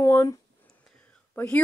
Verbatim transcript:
one. But here